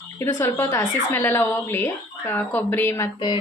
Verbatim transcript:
ಇದು ಸ್ವಲ್ಪ ಹೊತ್ತು ಹಸಿ ಸ್ಮೆಲ್ ಎಲ್ಲ ಹೋಗಲಿ ಕೊಬ್ಬರಿ ಮತ್ತು